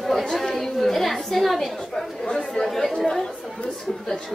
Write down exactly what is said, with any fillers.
Eren, Hüseyin abi.